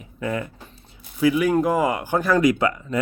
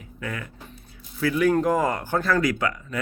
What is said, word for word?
นะฮะฟิลลิ่งก็ค่อนข้างดิบอะนะ